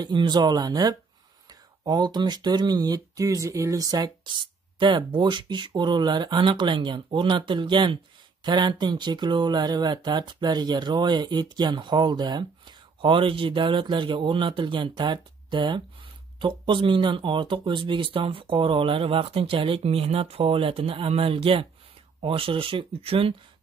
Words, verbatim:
imzolanib, oltmish to'rt ming yetti yuz ellik sakkiz ta bo'sh ish o'rinlari aniqlangan. O'rnatilgan karantin cheklovlari va tartiblariga rioya etgan holda xorijiy davlatlarga o'rnatilgan tartibda to'qqiz mingdan ortiq O'zbekiston fuqarolari vaqtinchalik mehnat faoliyatini amalga oshirishi uchun